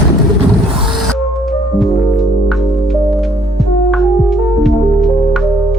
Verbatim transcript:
(no speech)